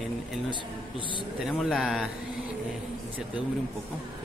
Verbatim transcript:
En, en los, pues, tenemos la eh, incertidumbre un poco.